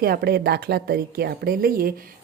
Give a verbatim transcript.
કે આપણે દાખલા તરીકે આપણે લઈએ